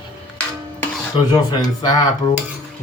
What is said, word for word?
તો જો ફ્રેન્ડ્સ આ આપણું